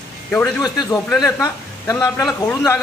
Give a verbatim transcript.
एवढे दिवस ते झोपलेले आहेत ना, त्यांना आपल्याला खवळून जागा